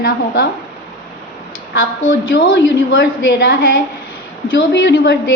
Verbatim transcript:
करना होगा। आपको जो यूनिवर्स दे रहा है, जो भी यूनिवर्स दे